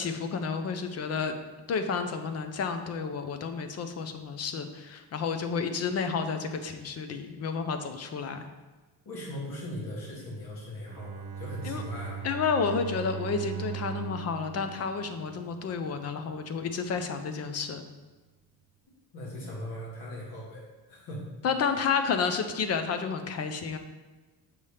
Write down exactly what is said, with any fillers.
起伏可能会是觉得对方怎么能这样对我，我都没做错什么事，然后我就会一直内耗在这个情绪里，没有办法走出来。为什么不是你的事情你要去内耗呢？就很因为奇怪啊。因为我会觉得我已经对他那么好了，但他为什么这么对我呢？然后我就会一直在想这件事。那就想办法让他内耗呗。但但他可能是 T 人，他就很开心啊。